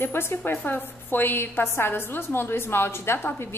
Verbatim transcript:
Depois que foi, foi passadas as duas mãos do esmalte da Top